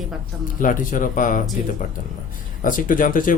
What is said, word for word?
লাঠিসোঁটা পা দিতে পারতেন না। আচ্ছা, একটু জানতে চাই